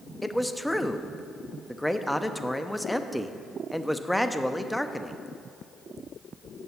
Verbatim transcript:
It was true. The great auditorium was empty and was gradually darkening.